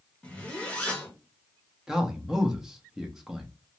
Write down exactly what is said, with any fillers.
"Golly Moses!" he exclaimed.